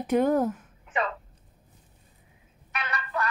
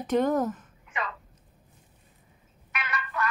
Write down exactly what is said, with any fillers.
Tuh.